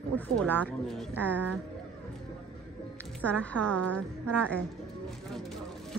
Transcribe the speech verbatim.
والفولار آه صراحة رائع.